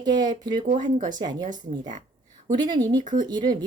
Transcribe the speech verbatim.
우리에게 빌고 한 것이 아니었습니다. 우리는 이미 그 일을